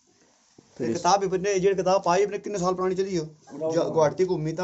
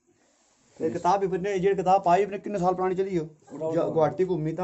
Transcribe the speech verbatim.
ਇਹ ਕਿਤਾਬ ਵੀ ਬੰਨੇ ਜਿਹੜੀ ਕਿਤਾਬ ਪਾਈ ਉਹਨੇ ਕਿੰਨੇ ਸਾਲ ਪੁਰਾਣੀ ਚਲੀ ਹੋ ਗੁਹਾਟੀ ਘੁੰਮੀ ਤਾਂ